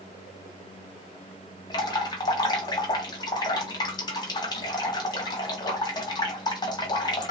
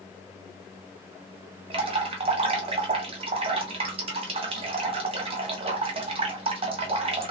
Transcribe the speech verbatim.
(no speech)